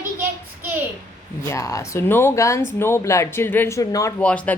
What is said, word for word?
get scared. Yeah, so no guns, no blood. Children should not watch the